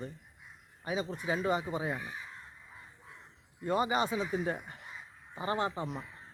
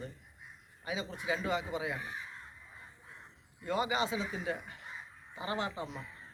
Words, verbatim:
അതിനെക്കുറിച്ച് രണ്ട് വാക്ക് പറയാണ്. യോഗാസനത്തിൻ്റെ തറവാട്ടമ്മ